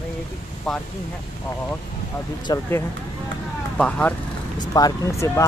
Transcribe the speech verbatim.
ये भी पार्किंग है और अभी चलते हैं बाहर इस पार्किंग से बाहर।